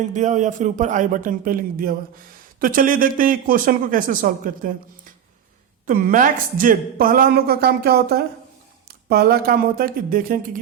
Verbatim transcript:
Link दिया हुआ या फिर ऊपर आई बटन पे लिंक दिया हुआ। तो चलिए देखते हैं क्वेश्चन को कैसे सॉल्व करते हैं। तो मैक्स जेड, पहला हम लोग का काम क्या होता है, पहला काम होता है कि देखें कि